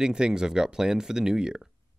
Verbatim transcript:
things I've got planned for the new year.